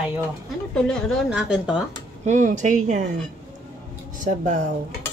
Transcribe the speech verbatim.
Ayo. Ano to, Ron? Akin to? Hmm, sa'yo yan. Sabaw.